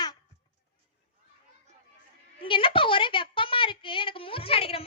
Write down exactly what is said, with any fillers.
இங்க என்னப்பா ஒரே வெப்பமா இருக்கு, எனக்கு மூச்சு அடிக்கிற